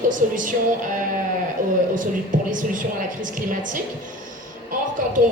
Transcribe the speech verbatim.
Aux solutions, euh, aux, aux, pour les solutions à la crise climatique. Or, quand on